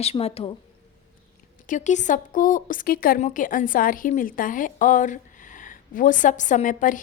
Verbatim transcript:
मत हो, क्योंकि सबको उसके कर्मों के अनुसार ही मिलता है और वो सब समय पर